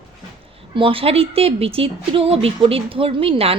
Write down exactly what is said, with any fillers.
মশারিতে বিচিত্র ও বিপরীতধর্মী নানা